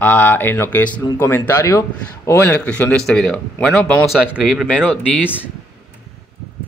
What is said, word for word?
a, en lo que es un comentario o en la descripción de este video. Bueno, vamos a escribir primero this